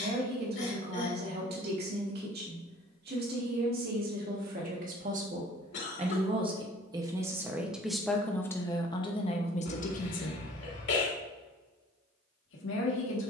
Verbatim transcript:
Mary Higgins was required to help to Dixon in the kitchen. She was to hear and see as little of Frederick as possible, and he was, if necessary, to be spoken of to her under the name of Mister Dickinson. If Mary Higgins